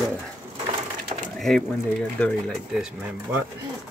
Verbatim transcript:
Yeah. I hate when they get dirty like this, man, but